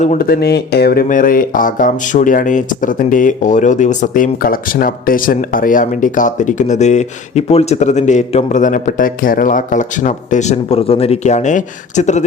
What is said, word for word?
അതുകൊണ്ട് തന്നെ ഏവരുമേറെ ആകാംക്ഷയോടെയാണ് ചിത്രത്തിൻ്റെ ഓരോ ദിവസത്തെയും കളക്ഷൻ അപ്ഡേഷൻ അറിയാൻ വേണ്ടി കാത്തിരിക്കുന്നത്. ഇപ്പോൾ ചിത്രത്തിൻ്റെ ഏറ്റവും പ്രധാനപ്പെട്ട കേരള കളക്ഷൻ അപ്ഡേഷൻ പുറത്തുവന്നിരിക്കുകയാണ്. ചിത്രത്തിൽ